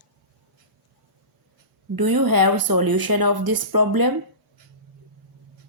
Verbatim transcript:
Do you have solution of this problem?